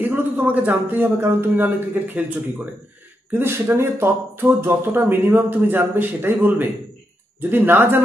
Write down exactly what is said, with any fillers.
এগুলো তো তোমাকে জানতেই হবে, কারণ তুমি নাহলে ক্রিকেট খেলছো কি করে। কিন্তু সেটা নিয়ে তথ্য যতটা মিনিমাম তুমি জানবে সেটাই বলবে। যদি না জানো